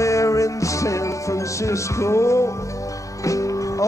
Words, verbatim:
There in San Francisco.